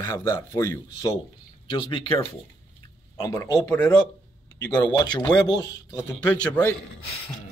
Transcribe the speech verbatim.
have that for you. So just be careful. I'm gonna open it up. You gotta watch your huevos. Got to pinch them, right?